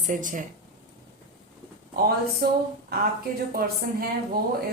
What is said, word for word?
Message है। Also आपके जो पर्सन है वो